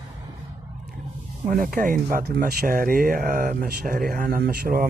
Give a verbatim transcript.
وأنا كاين بعض المشاريع مشاريع أنا مشروع